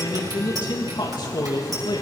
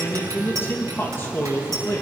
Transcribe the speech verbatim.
In the tin pot spoils the flavor.